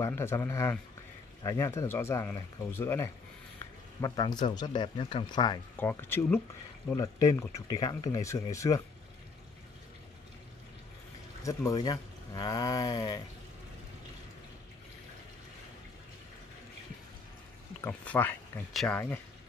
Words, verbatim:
bán thời gian bán hàng. Đấy nhá, rất là rõ ràng này, cầu giữa này, mắt táng dầu rất đẹp nhá, càng phải có cái chữ núc, nó là tên của chủ tịch hãng từ ngày xưa ngày xưa, rất mới nhá. Đấy. Càng phải càng trái này,